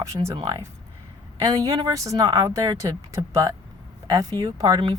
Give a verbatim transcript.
options in life. And the universe is not out there to, to butt F you, pardon me